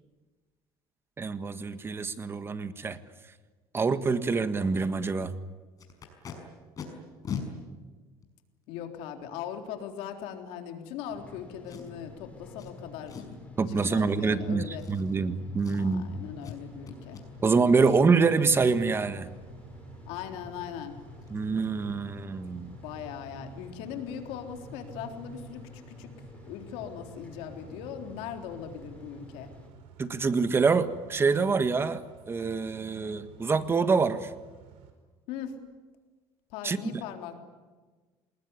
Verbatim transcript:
En fazla ülkeyle sınırı olan ülke. Avrupa ülkelerinden biri mi acaba? Yok abi. Avrupa'da zaten hani bütün Avrupa ülkelerini toplasan o kadar. Toplasan o kadar etmez. Hmm. Aynen öyle bir ülke. O zaman böyle on üzeri bir sayı mı yani? Aynen aynen. Hmm. Bayağı yani. Ülkenin büyük olması ve etrafında bir sürü küçük küçük ülke olması icap ediyor. Nerede olabilir bu ülke? Küçük küçük ülkeler şeyde var ya. E, Uzak Doğu'da var. Hı. Par iyi Çin mi? parmak.